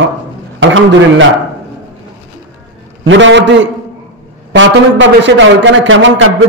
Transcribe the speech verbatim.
আলহামদুলিল্লাহ মোটামুটি প্রাথমিকভাবে সেটা ওইখানে কেমন কাটবে